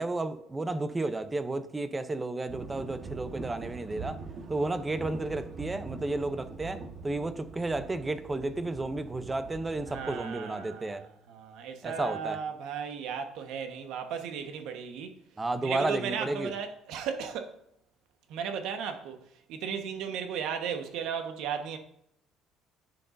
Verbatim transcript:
वो अब वो ना दुखी हो जाती है बहुत कि ये कैसे लोग हैं जो बताओ जो अच्छे लोगों को इधर आने भी नहीं दे रहा। तो वो ना गेट बंद करके रखती है, मतलब ये लोग रखते हैं तो ये वो चुपके से जाती है, गेट खोल देती है, फिर ज़ॉम्बी घुस जाते हैं अंदर, इन सबको ज़ॉम्बी बना देते हैं। ऐसा, ऐसा होता है भाई, याद तो है नहीं, वापस ही देखनी पड़ेगी। हाँ दोबारा देखनी पड़ेगी। मैंने बताया ना आपको, इतने सीन जो मेरे को याद है, उसके अलावा कुछ याद नहीं है।